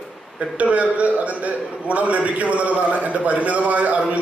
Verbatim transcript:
എട്ട് പേർക്ക് അതിൻ്റെ ഗുണം ലഭിക്കുമെന്നുള്ളതാണ് എൻ്റെ പരിമിതമായ അറിവിൽ